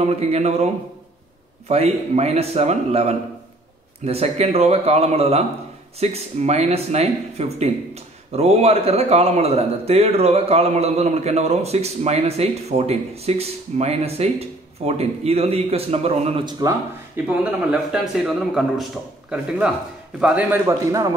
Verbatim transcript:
நமக்கு இங்க என்ன வரும் five minus seven eleven. இந்த செகண்ட் ரோவை காலம் எழுதலாம். six minus nine fifteen. ரோவா இருக்கிறத காலம் எழுதுறேன். இந்த தேர்ட் ரோவை காலம் எழுதும்போது நமக்கு என்ன வரும் six minus eight fourteen. six minus eight fourteen. இது வந்து ஈக்குவேஷன் நம்பர் one ன்னு வெச்சுக்கலாம். இப்போ வந்து நம்ம லெஃப்ட் ஹேண்ட் சைடு வந்து நம்ம கண்டுபிடிச்சிட்டோம். கரெக்ட்டுங்களா? இப்போ அதே மாதிரி பாத்தீங்கன்னா